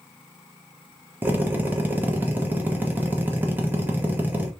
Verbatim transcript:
(no speech)